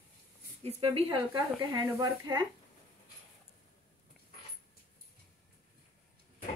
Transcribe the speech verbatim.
इस पर भी हल्का हल्का हैंड वर्क है।